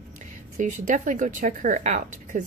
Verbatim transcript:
So you should definitely go check her out because